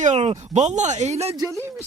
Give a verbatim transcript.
Ya vallahi eğlenceliymiş